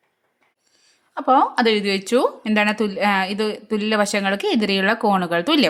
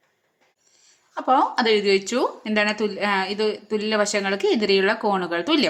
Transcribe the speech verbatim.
അപ്പോൾ അത് എഴുതി വെച്ചു. എന്താണ് തുല്യ ഇത് തുല്യ വശങ്ങൾക്ക് എതിരെയുള്ള കോണുകൾ തുല്യം.